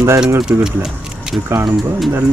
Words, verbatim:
എന്തായാലും നിങ്ങൾക്ക് കിട്ടില്ല. ഇത് കാണുമ്പോൾ എന്തായാലും